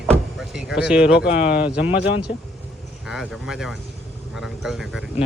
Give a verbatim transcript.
પછી પછી રોકા જમવા જવાનું છે. હા જમવા જવાનું મારા અંકલ ને ઘરે.